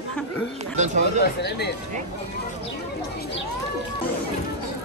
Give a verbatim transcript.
일단 저는